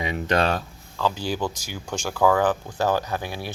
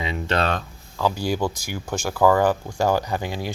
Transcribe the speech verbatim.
and uh, I'll be able to push the car up without having any issues.